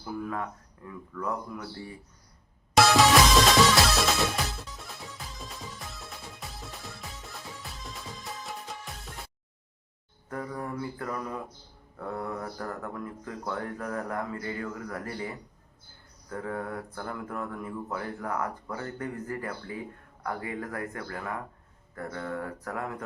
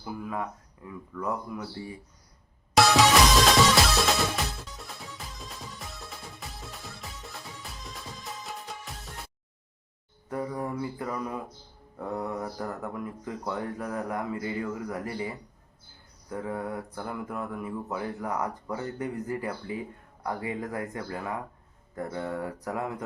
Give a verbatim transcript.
पुन्हा ब्लॉगमध्ये तर मित्रांनो तर आता आपण निघतोय कॉलेजला जायला. आम्ही रेडी वगैरे झालेले. तर चला मित्रांनो आता निघू कॉलेजला. आज परत एकदा विजिट आहे आपली, आगेला जायचं आहे आपल्याला. तर चला मित्रांनो.